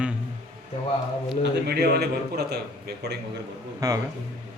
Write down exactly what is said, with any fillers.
तेव्हा मीडियावाले भरपूर आता रेकॉर्डिंग वगैरे भरपूर